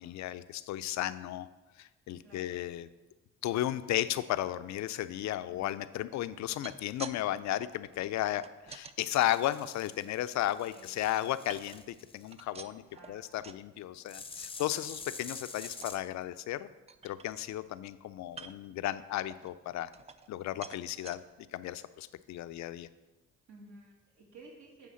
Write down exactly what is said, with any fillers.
el que estoy sano, el Claro. que tuve un techo para dormir ese día, o al meter o incluso metiéndome a bañar y que me caiga esa agua, o sea, el tener esa agua y que sea agua caliente y que tenga un jabón y que pueda estar limpio, o sea, todos esos pequeños detalles para agradecer, creo que han sido también como un gran hábito para lograr la felicidad y cambiar esa perspectiva día a día. Ujú. Y qué difícil.